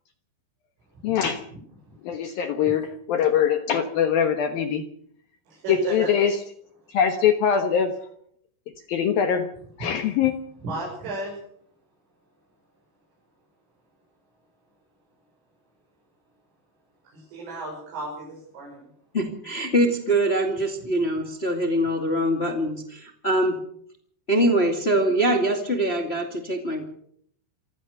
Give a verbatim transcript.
Yeah, as you said, weird, whatever, it- what- whatever that may be. Give two days, try to stay positive. It's getting better. Well, that's good. Christina, how's the coffee this morning? It's good. I'm just, you know, still hitting all the wrong buttons. Um, anyway, so yeah, yesterday I got to take my